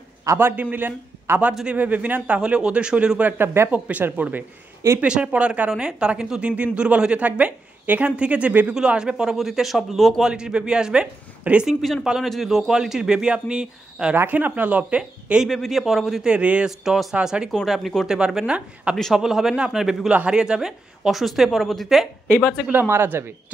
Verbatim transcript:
আবার ডিম নিলেন, আবার যদি এভাবে বেবি নেন তাহলে ওদের শরীরের উপর একটা ব্যাপক প্রেশার পড়বে। এই প্রেশার পড়ার কারণে তারা কিন্তু দিন দিন দুর্বল হতে থাকবে। এখান থেকে যে বেবিগুলো আসবে পরবর্তীতে সব লো কোয়ালিটির বেবি আসবে। রেসিং পিজন পালনে যদি লো কোয়ালিটির বেবি আপনি রাখেন আপনার লফটে, এই বেবি দিয়ে পরবর্তীতে রেস টস সাহাসারি কোনোটা আপনি করতে পারবেন না, আপনি সফল হবেন না, আপনার বেবিগুলো হারিয়ে যাবে, অসুস্থ হয়ে পরবর্তীতে এই বাচ্চাগুলো মারা যাবে।